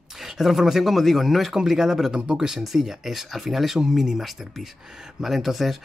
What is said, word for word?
La transformación, como digo, no es complicada, pero tampoco es sencilla. Es, al final es un mini masterpiece, ¿vale? Entonces,